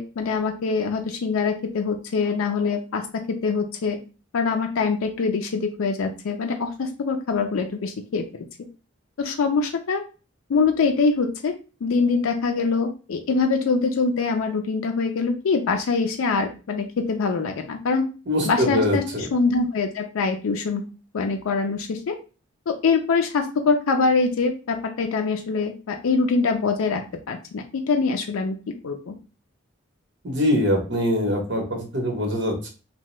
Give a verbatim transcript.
মানে আমাকে হয়তো সিঙ্গারা খেতে হচ্ছে, না হলে পাস্তা খেতে হচ্ছে। কারণ আমার টাইমটা একটু এদিক-সেদিক হয়ে যাচ্ছে। মানে অস্বাস্থ্যকর খাবারগুলো একটু বেশি খেয়ে ফেলছি। তো সমস্যাটা মূলত এটাই হচ্ছে। দিন, দিন দেখা গেল এ এভাবে চলতে, চলতে আমার রুটিনটা হয়ে গেল কি বাসায় এসে আর মানে খেতে ভালো লাগে না। কারণ বুঝতে বাসায় আসতে, পেরেছি। আসতে সন্ধ্যা হয়ে যায় প্রায় টিউশন মানে করানো শেষে। তো এরপরে স্বাস্থ্যকর খাবার এই যে ব্যাপারটা এটা আমি আসলে বা এই রুটিনটা বজায় রাখতে পারছি না। এটা নিয়ে আসলে আমি কি করব? জি, আপনি আপনার কথা থেকে বোঝা যাচ্ছে